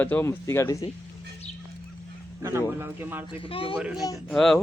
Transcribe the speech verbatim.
તો મસ્તી કાઢી છે. હા